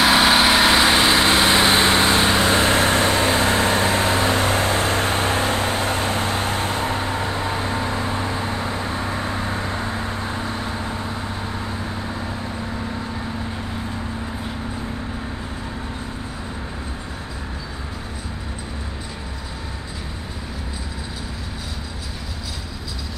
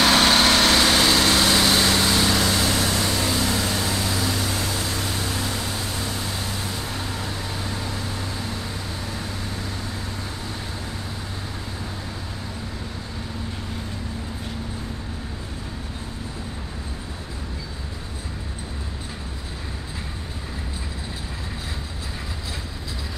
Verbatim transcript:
(no speech)